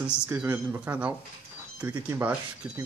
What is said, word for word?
se inscrever no meu canal, clique aqui embaixo, clique em